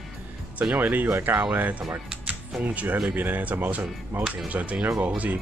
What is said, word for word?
就因為呢個係膠咧，同埋封住喺裏邊咧，就某程某程度上整咗個好似